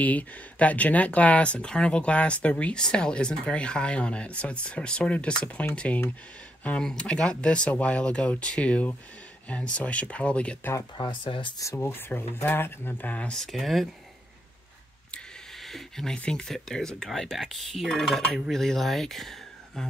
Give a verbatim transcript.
that Jeanette glass and Carnival glass, the resale isn't very high on it, so it's sort of disappointing. Um, I got this a while ago too, and so I should probably get that processed. So we'll throw that in the basket. And I think that there's a guy back here that I really like. Um,